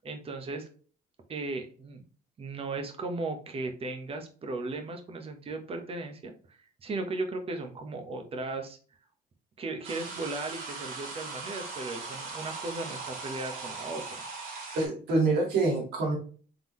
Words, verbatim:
Entonces, eh, no es como que tengas problemas con el sentido de pertenencia, sino que yo creo que son como otras, que quieres volar y crecer de otras maneras, pero eso, una cosa no está peleada con la otra. Pues, pues mira que con,